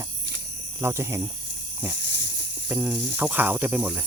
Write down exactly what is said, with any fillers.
เราจะเห็นเนี่ยเป็นขาวๆเต็มไปหมดเลย